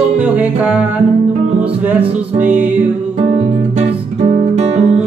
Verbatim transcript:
O meu recado nos versos meus.